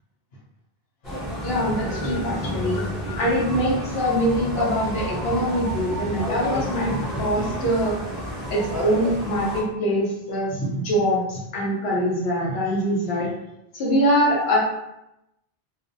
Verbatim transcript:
Yeah, that's true actually. And it makes uh, me think about the economy too. The metaverse might foster its own marketplaces, jobs, and currencies, uh, currencies, right? So we are uh,